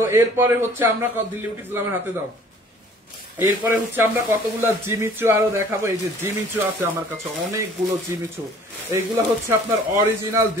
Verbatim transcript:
তো এরপরে হচ্ছে আমরা দিল্লি বুটিক ইসলামের হাতে দাও। এরপরে হচ্ছে আমরা কতগুলা জিমিচু আরো দেখাবো। এই যে জিমিচু আছে আমার কাছে অনেকগুলো জিমিচু, এইগুলা হচ্ছে আপনার অরিজিনাল